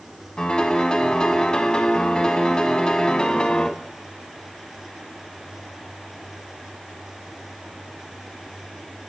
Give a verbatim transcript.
(no speech)